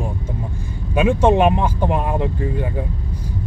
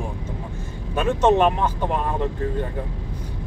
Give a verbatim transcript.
Mutta nyt ollaan mahtavaa auton kyydissä,